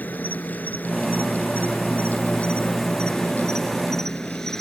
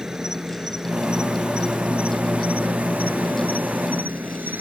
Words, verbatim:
(no speech)